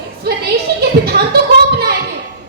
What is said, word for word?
स्वदेशी के सिद्धांतों को अपनाएंगे,